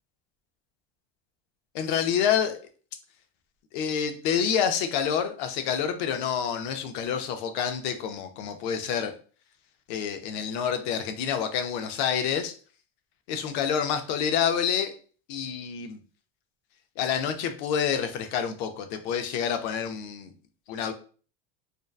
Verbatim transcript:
En realidad, eh, de día hace calor, hace calor, pero no, no es un calor sofocante como, como puede ser eh, en el norte de Argentina o acá en Buenos Aires. Es un calor más tolerable y a la noche puede refrescar un poco. Te puedes llegar a poner un, una